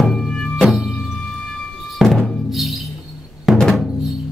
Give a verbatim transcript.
(no speech)